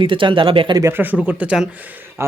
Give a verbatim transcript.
নিতে চান, যারা বেকারি ব্যবসা শুরু করতে চান